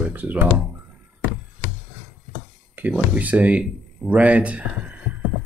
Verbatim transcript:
works as well. Okay, what do we say? Red